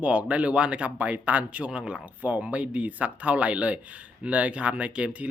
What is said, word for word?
บอกได้เลยว่านะครับไบรตันช่วงหลังๆฟอร์มไม่ดีสักเท่าไหร่เลยนะครับในเกมที่